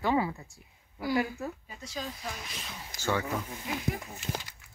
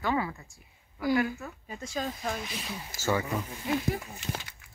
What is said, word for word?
どうももたち。わかると？私は騒いでる。そうか。